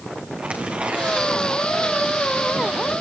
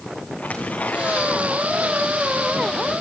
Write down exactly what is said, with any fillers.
(no speech)